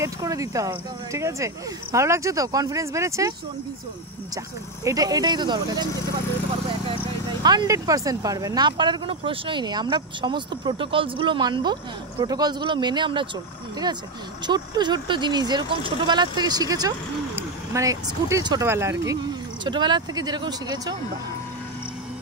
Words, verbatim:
Set করে দিতে হবে, ঠিক আছে? ভালো লাগছে তো? কনফিডেন্স বেড়েছে? যাক, এটা এটাই তো দরকার। হান্ড্রেড পার্সেন্ট পারবে, না পারার কোনো প্রশ্নই নেই। আমরা সমস্ত প্রোটোকলসগুলো মানবো, প্রোটোকলসগুলো মেনে আমরা চলবো, ঠিক আছে? ছোট্ট ছোট্ট জিনিস যেরকম ছোটোবেলার থেকে শিখেছো, মানে স্কুটির ছোটোবেলা আর কি, ছোটোবেলার থেকে যেরকম শিখেছো, বা